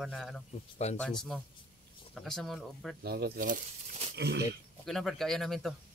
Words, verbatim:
na ano, pants, pants mo. Lakas mo loob, Brad. Salamat, salamat. Okay lang, Brad, kaya namin to.